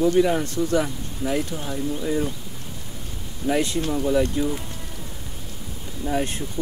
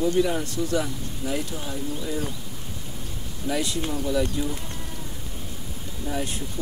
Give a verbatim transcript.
Mobiran Susan, naitwa Haimu Ero, naishi Mangola Juu, na shukuru